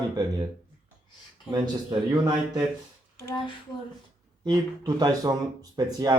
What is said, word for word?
pewnie Manchester United. Rashford. I tutaj są specjalne